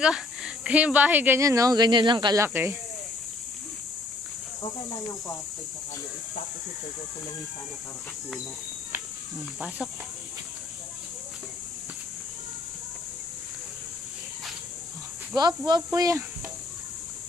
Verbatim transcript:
Yung bahay ganyan, no? Ganyan lang kalaki. Okay lang yung kwarto sa kanya. Tapos ito, kulahin sana para kusina. Hmm, pasok. Go up, go up, kuya.